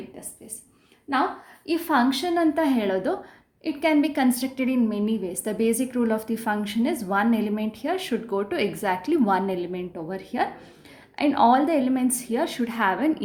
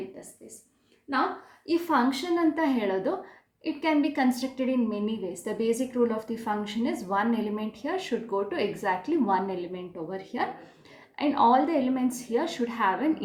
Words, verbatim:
This this. Now, ಈ function ಅಂತ ಹೇಳೋದು it can be constructed in many ways. The basic rule of the function is one element here should go to exactly one element over here, and all the elements here should have an